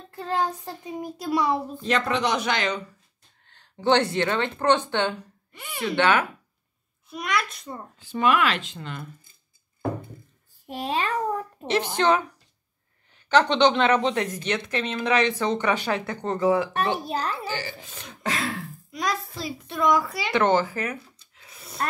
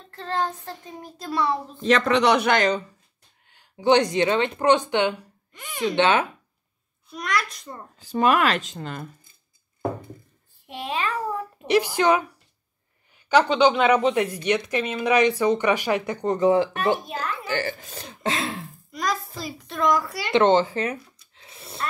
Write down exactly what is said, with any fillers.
Как раз это Микки Маус. Я продолжаю глазировать просто М-м. сюда. Смачно. Смачно. И все. Как удобно работать с детками. Им нравится украшать такую голову. А я насып трохи. Трохи.